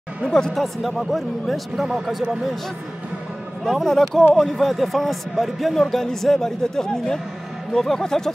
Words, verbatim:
nubwo tutatsinda amagori menshi muri amakazi ba menshi ndabona ko au niveau ya défense bari bien organisé bari déterminé novuga ko ataco